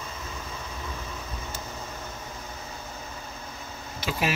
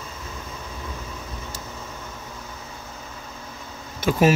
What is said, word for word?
Tô com